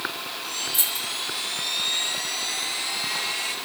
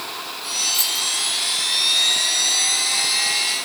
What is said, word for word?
(no speech)